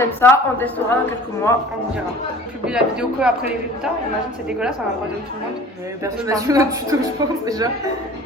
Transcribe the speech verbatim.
Comme ça, on testera dans quelques mois, on dira. Je publie la vidéo que après les résultats. Imagine, c'est dégueulasse, ça va pas donner tout le monde. Mais personne n'a vu un tuto, je pense déjà.